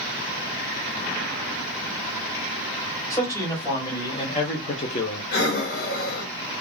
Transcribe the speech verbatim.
Such uniformity in every particular